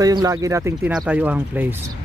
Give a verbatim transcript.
yung lagi nating tinatayuang place.